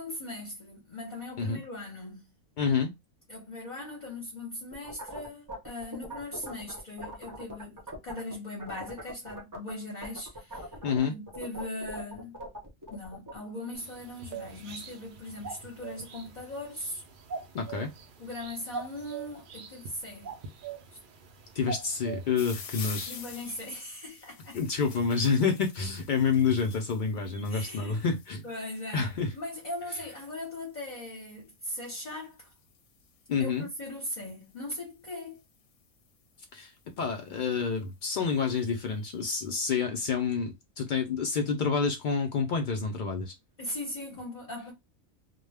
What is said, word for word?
segundo semestre, mas também é o primeiro uhum. ano. Uhum. É o primeiro ano, estou no segundo semestre. Uh, no primeiro semestre eu tive cadeiras bem básicas, tá? Bem gerais. Uhum. Tive. Não, algumas só eram gerais, mas tive, por exemplo, estruturas de computadores. Ok. Programação um, eu tive C. Tiveste C? Uh, que nojo. Linguagem C. Desculpa, mas é mesmo nojento essa linguagem, não gosto nada. Pois é. Mas eu não sei, agora eu estou até C Sharp. Uhum. Eu prefiro o C. Não sei porquê. Epá, uh, são linguagens diferentes. C, C é um. Tu, tem, C, tu trabalhas com, com pointers, não trabalhas? Sim, sim, com.